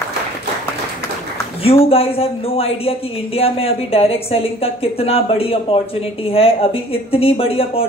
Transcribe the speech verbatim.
You guys have no idea कि India में अभी डायरेक्ट सेलिंग का कितना बड़ी अपॉर्चुनिटी है। अभी इतनी बड़ी अपॉर्चुनिटी